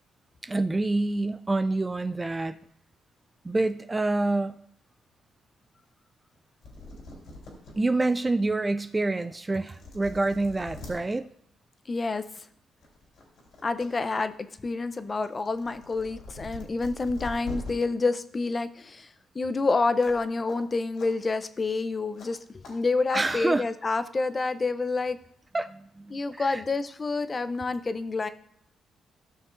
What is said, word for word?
Agree on you on that. But uh, you mentioned your experience re- regarding that, right? Yes, I think I had experience about all my colleagues, and even sometimes they'll just be like, "You do order on your own thing, we'll just pay you." Just they would have paid us. After that, they will like, "You got this food, I'm not getting like."